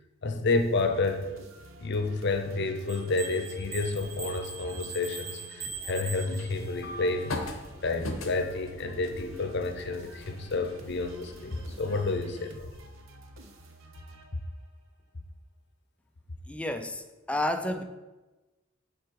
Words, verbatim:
As they parted, you felt grateful that a series of honest conversations had helped him reclaim time, clarity, and a deeper connection with himself beyond the screen. So, what do you say more? Yes, as a